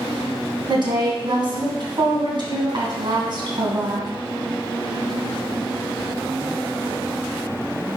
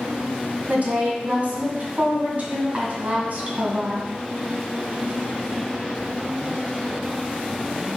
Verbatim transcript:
The day thus looked forward to at last arrived.